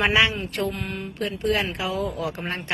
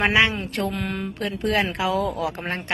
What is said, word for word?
มานั่งชมเพื่อนๆเขาออกกำลังกาย